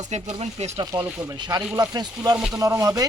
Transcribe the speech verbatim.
Subscribe করবেন, পেজটা follow করবেন। শাড়িগুলো ফ্রেন্ডস তুলার মতো নরম হবে।